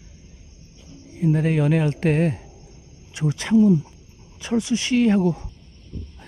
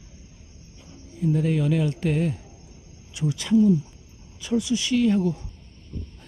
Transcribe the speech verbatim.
옛날에 연애할 때 저 창문 철수 씨 하고